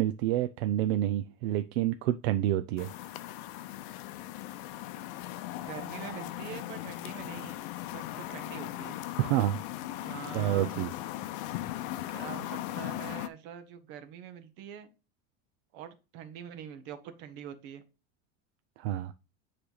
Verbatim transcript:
मिलती है ठंडे में नहीं, लेकिन खुद ठंडी होती है। गर्मी में मिलती है पर ठंडी में नहीं, खुद ठंडी होती है। हाँ, क्या होती है? ऐसा जो गर्मी में मिलती है और ठंडी में नहीं मिलती और खुद ठंडी होती है। हाँ,